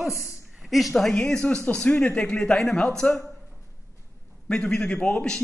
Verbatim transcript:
Ist der Herr Jesus der Sühnedeckel in deinem Herzen, wenn du wieder geboren bist?